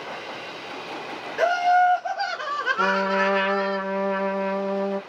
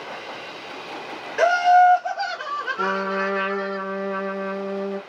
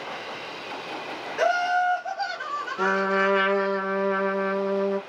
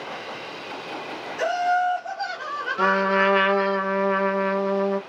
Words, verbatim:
(no speech)